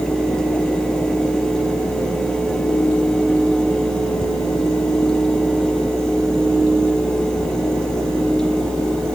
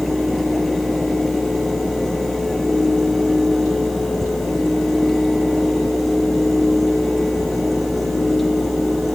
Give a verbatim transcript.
(no speech)